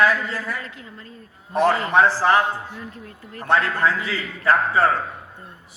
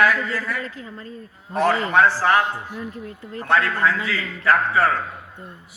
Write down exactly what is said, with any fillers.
और हमारे साथ हमारी भांजी डॉक्टर